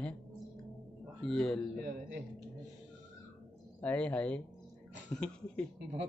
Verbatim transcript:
ये हाय हाय